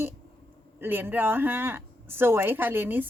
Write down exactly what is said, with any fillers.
เหรียญรอห้าสวยค่ะเหรียญนี้